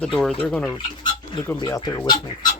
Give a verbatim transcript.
the door. They're gonna they're gonna be out there with me.